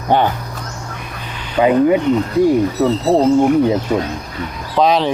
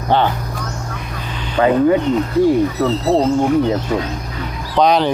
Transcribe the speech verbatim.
อ่ะไปเงื้อดีที่จนโพมรู้มีเหตุผลปลาเนี่ย